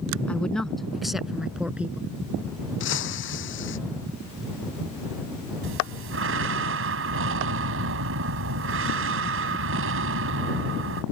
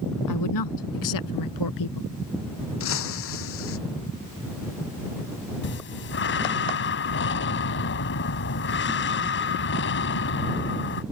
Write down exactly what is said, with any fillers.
I would not, except for my poor people.